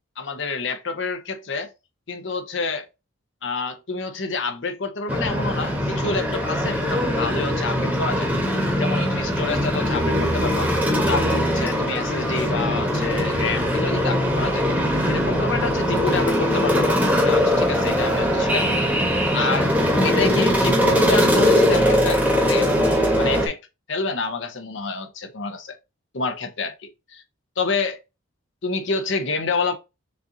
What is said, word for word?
আমাদের ল্যাপটপের ক্ষেত্রে কিন্তু হচ্ছে আ তুমি হচ্ছে যে আপগ্রেড করতে পারবে না এমনও না। কিছু ল্যাপটপ আছে যেমন ভালোই হচ্ছে আপগ্রেড করা যাবে। যেমন হচ্ছে স্টোরেজটা হচ্ছে আপগ্রেড করতে পারবা। তারপর হচ্ছে তুমি এসএসডি বা হচ্ছে RAM এগুলো কিন্তু আপগ্রেড করা যাবে। এরকম ব্যাপারটা হচ্ছে যেগুলো আপনি করতে পারবেন। ঠিক আছে এটা আমি হচ্ছে আর এটাই কি কিবোর্ডটার মানে এফেক্ট ফেলবে না আমার কাছে মনে হয় হচ্ছে তোমার কাছে তোমার ক্ষেত্রে আরকি। তবে তুমি কি হচ্ছে গেম ডেভেলপ